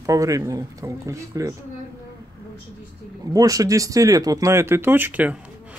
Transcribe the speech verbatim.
По времени, там, сколько лет? Больше десяти лет. Больше десяти лет вот на этой точке